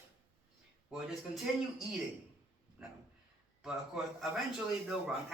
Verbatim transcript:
will just continue eating. No. But of course, eventually they'll run